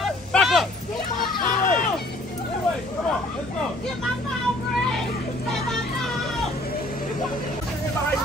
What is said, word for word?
Back up. Get my phone. Anyway, come on, let's go. Get my phone, Greg. Get my phone.